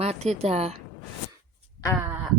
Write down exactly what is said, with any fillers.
Matida, uh,